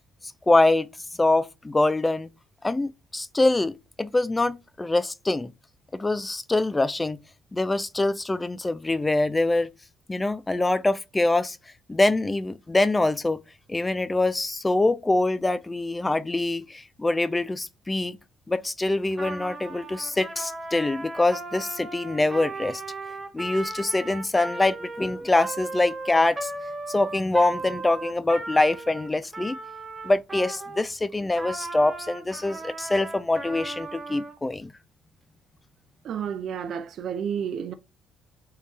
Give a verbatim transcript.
It's quiet, soft, golden, and still it was not resting. It was still rushing. There were still students everywhere. There were, you know, a lot of chaos. Then, ev- then also, even it was so cold that we hardly were able to speak, but still we were not able to sit still because this city never rests. We used to sit in sunlight between classes like cats, soaking warmth and talking about life endlessly. But yes, this city never stops, and this is itself a motivation to keep going. Oh, yeah, that's very